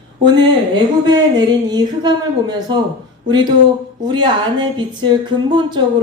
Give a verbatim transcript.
오늘 애굽에 내린 이 흑암을 보면서 우리도 우리 안의 빛을 근본적으로